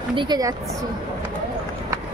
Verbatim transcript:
দিকে যাচ্ছি।